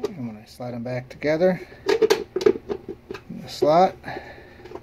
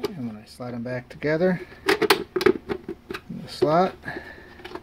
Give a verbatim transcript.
And when I slide them back together in the slot,